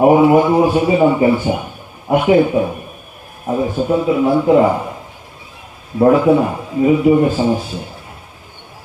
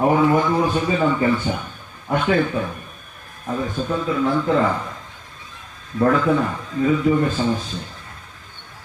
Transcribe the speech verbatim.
ಅವ್ರನ್ನ ಒತ್ತುವರಿಸೋದೇ ನಮ್ಮ ಕೆಲಸ ಅಷ್ಟೇ ಇರ್ತಾರೆ. ಆದರೆ ಸ್ವತಂತ್ರ ನಂತರ ಬಡತನ, ನಿರುದ್ಯೋಗ ಸಮಸ್ಯೆ,